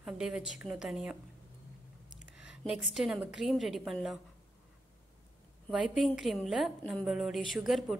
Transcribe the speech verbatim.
அப்படியே வச்சுக்கணும் தனியாக. நெக்ஸ்ட்டு நம்ம க்ரீம் ரெடி பண்ணலாம். வைப்பிங் க்ரீமில் நம்மளுடைய சுகர் போட்டு